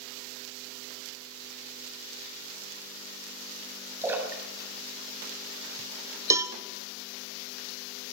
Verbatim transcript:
(no speech)